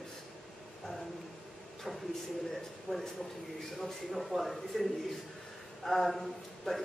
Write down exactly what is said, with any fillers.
um, properly seal it when it's not in use, and obviously not while it's in use. Um, but